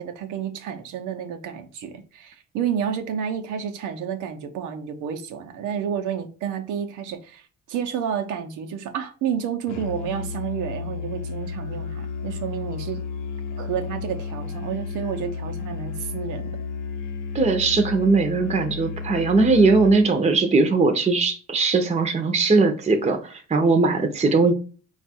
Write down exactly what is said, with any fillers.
的他跟你产生的那个感觉。因为你要是跟他一开始产生的感觉不好，你就不会喜欢他。但是如果说你跟他第一开始接受到的感觉就说啊，命中注定我们要相遇，然后你就会经常用它，那说明你是和他这个调香。我就所以我觉得调香还蛮私人的。对，是可能每个人感觉都不太一样，但是也有那种就是比如说我去试试香水上试了几个，然后我买了其中